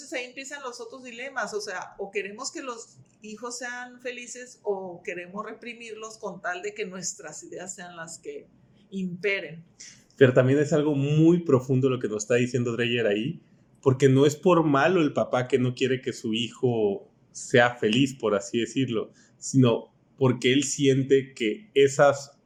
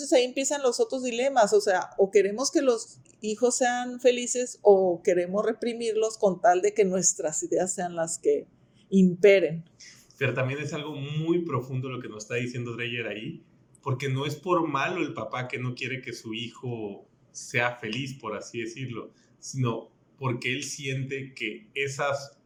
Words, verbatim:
Entonces ahí empiezan los otros dilemas, o sea, o queremos que los hijos sean felices o queremos reprimirlos con tal de que nuestras ideas sean las que imperen. Pero también es algo muy profundo lo que nos está diciendo Dreyer ahí, porque no es por malo el papá que no quiere que su hijo sea feliz, por así decirlo, sino porque él siente que esas